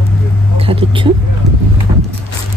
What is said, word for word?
다도충?